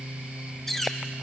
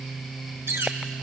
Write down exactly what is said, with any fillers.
(no speech)